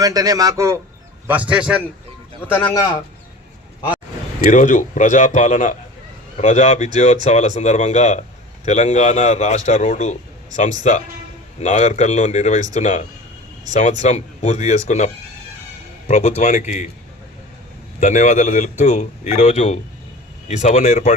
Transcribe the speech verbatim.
వెంటనే మాకు bus station నూతనంగా ఈరోజు ప్రజాపాలన ప్రజా విజయోత్సవాల సందర్భంగా తెలంగాణ రాష్ట్ర రోడ్డు సంస్థ నాగర్కర్నూలులో నిర్వహిస్తున్న సంవత్సరం పూర్తి చేసుకున్న ప్రభుత్వానికి ధన్యవాదాలు తెలుపుతూ ఈరోజు ఈ సభను ఏర్పాటు